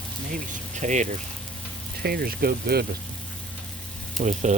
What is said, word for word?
Maybe some taters. Taters go good with, with uh,